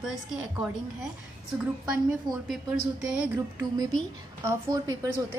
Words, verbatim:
Papers के according है। So group one में फोर पेपर्स होते हैं, ग्रुप टू में भी फोर पेपर्स होते हैं।